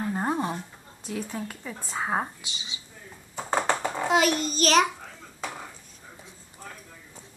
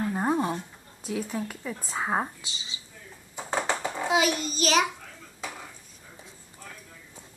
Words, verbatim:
I don't know. Do you think it's hatched? Uh, yeah.